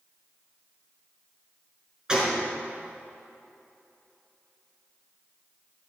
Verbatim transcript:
(no speech)